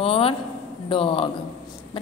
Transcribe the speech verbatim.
और डॉग।